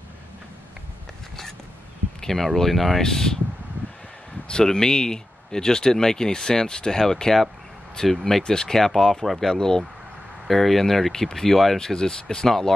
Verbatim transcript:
Came out really nice. So to me, it just didn't make any sense to have a cap, to make this cap off where I've got a little area in there to keep a few items, because it's it's not large.